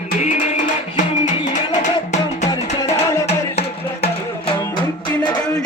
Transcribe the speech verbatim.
నిర్లక్ష్యం నీ అలకత్వం పరిసరాల పరిశుభ్రత రూపం ముక్తిన